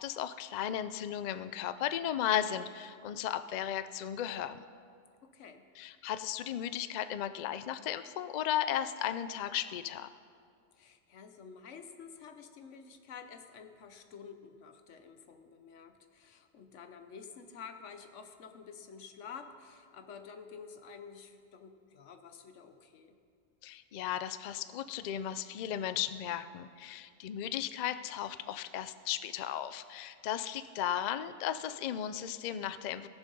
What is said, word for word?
es auch kleine Entzündungen im Körper, die normal sind und zur Abwehrreaktion gehören. Okay. Hattest du die Müdigkeit immer gleich nach der Impfung oder erst einen Tag später? Ja, also meistens habe ich die Müdigkeit erst ein paar Stunden nach der Impfung bemerkt. Und dann am nächsten Tag war ich oft noch ein bisschen schlapp, aber dann ging es eigentlich, dann, ja, war es wieder okay. Ja, das passt gut zu dem, was viele Menschen merken. Die Müdigkeit taucht oft erst später auf. Das liegt daran, dass das Immunsystem nach der Impfung